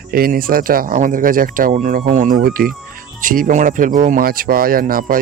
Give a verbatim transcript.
এই নেশাটা আমাদের কাছে একটা অন্যরকম অনুভূতি। ছিপ আমরা ফেলবো, মাছ পাই আর না পাই